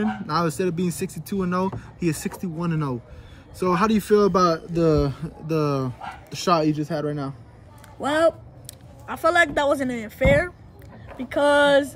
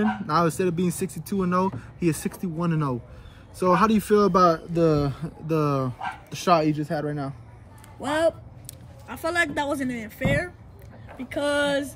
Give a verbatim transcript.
Now instead of being sixty-two and oh, he is sixty-one and oh. So how do you feel about the the, the shot you just had right now? Well, I feel like that wasn't fair because